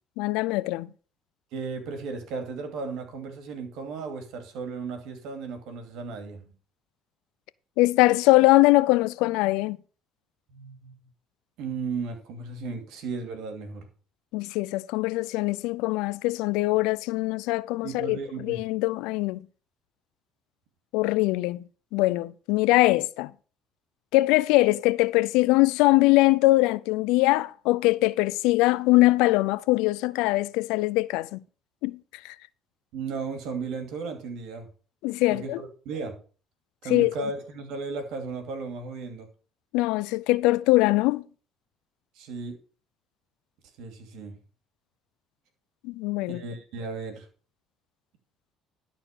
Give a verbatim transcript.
Mándame otra. ¿Qué prefieres, quedarte atrapado en una conversación incómoda o estar solo en una fiesta donde no conoces a nadie? Estar solo donde no conozco a nadie. Mm, Una conversación, sí, es verdad, mejor. Y si esas conversaciones incómodas que son de horas y uno no sabe cómo Sí, salir horrible. corriendo, ay no, horrible. Bueno, mira esta. ¿Qué prefieres, que te persiga un zombi lento durante un día o que te persiga una paloma furiosa cada vez que sales de casa? No, un zombie lento durante un día. Porque ¿Cierto? solo un día. Sí, Cambio eso. cada vez que no sale de la casa una paloma jodiendo. No, eso qué tortura, ¿no? Sí, sí, sí, sí. Bueno, Eh, y a ver.